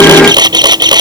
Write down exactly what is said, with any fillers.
(no speech)